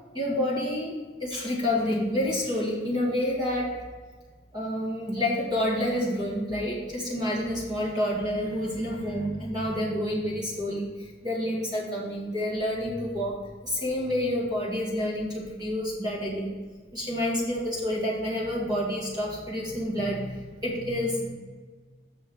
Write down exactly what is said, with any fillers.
your body is recovering very slowly in a way that um, like a toddler is growing, right? Just imagine a small toddler who is in a womb and now they're growing very slowly. Their limbs are coming, they're learning to walk. The same way your body is learning to produce blood again. Which reminds me of the story that whenever body stops producing blood, it is